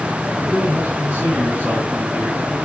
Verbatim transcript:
You don't have to consider yourself complete.